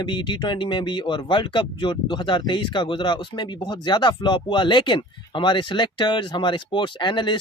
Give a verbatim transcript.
भी, T twenty में भी, और वर्ल्ड कप जो दो हज़ार तेईस का गुजरा उसमें भी बहुत ज़्यादा फ्लॉप हुआ। लेकिन हमारे सिलेक्टर्स, हमारे स्पोर्ट्स एनालिस्ट